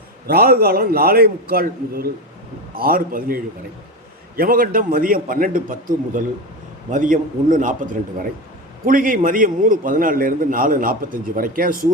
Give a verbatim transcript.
ராகு காலம் நாலே முக்கால் முதல் ஆறு பதினேழு வரை. யமகண்டம் மதியம் பன்னெண்டு பத்து முதல் மதியம் ஒன்று நாற்பத்தி ரெண்டு வரை. குளிகை மதியம் மூணு பதினாலிருந்து நாலு நாற்பத்தஞ்சு வரைக்கும்.